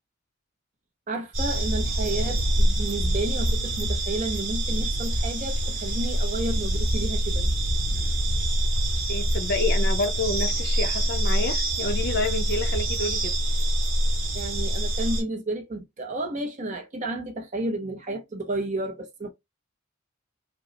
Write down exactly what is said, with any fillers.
عارفة إن الحياة بالنسبة لي ما كنتش متخيلة إن ممكن يحصل حاجة تخليني أغير نظرتي ليها كده. إيه، تصدقي انا برضو نفس الشيء حصل معايا. يا قولي لي طيب، انت ايه اللي خلاكي تقولي كده؟ يعني أنا كان بالنسبة لي كنت آه ماشي، أنا أكيد عندي تخيل إن الحياة بتتغير، بس ما